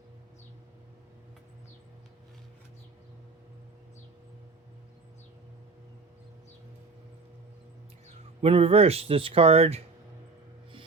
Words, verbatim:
When reversed, this card